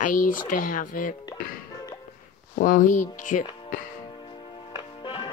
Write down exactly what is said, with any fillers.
I used to have it. Well, he just...